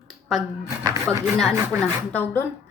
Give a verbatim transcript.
pag pag inaano ko na, ang tawag doon,